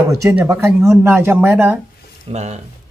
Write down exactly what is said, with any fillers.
Ở trên nhà bác Khanh hơn hai trăm mét đấy. Mà